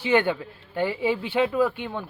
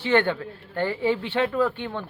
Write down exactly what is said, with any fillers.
পিছিয়ে যাবে। তাই এই বিষয়টা কি মন্তব্য?